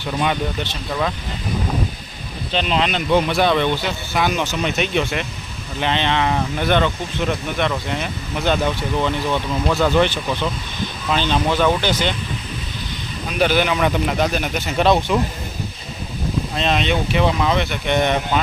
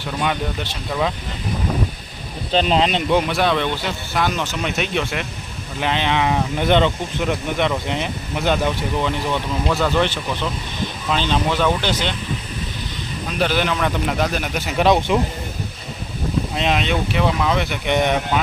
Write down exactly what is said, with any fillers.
મહાદેવ દર્શન કરવા અત્યારનો આનંદ બહુ મજા આવે એવું છે. સાંજનો સમય થઈ ગયો છે એટલે અહીંયા નજારો ખૂબસૂરત નજારો છે. અહીંયા મજા જ આવશે જોવાની. જોવો તમે મોજા જોઈ શકો છો, પાણીના મોજા ઉડે છે. અંદર જઈને હમણાં તમને દાદાના દર્શન કરાવું છું. અહીંયા એવું કહેવામાં આવે છે કે